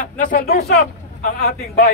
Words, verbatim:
na saldusak ang ating bayan.